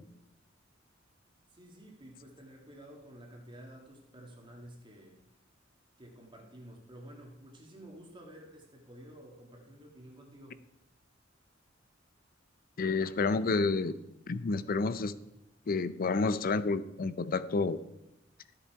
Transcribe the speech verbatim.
Sí, sí, y pues tener cuidado con la cantidad de datos personales que, que compartimos. Pero bueno, muchísimo gusto haber este, podido compartir mi opinión contigo. Eh, esperamos que, esperemos que podamos estar en, en contacto